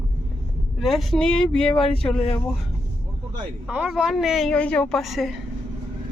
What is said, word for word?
Rest নিয়ে বিয়ে বাড়ি চলে যাবো। আমার বর নেই, ওই যে ওপাশে।